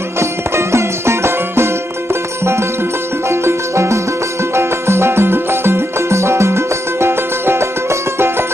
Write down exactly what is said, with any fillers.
(no speech)